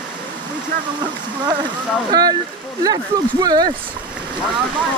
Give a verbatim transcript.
Whichever looks worse. Uh, left looks worse.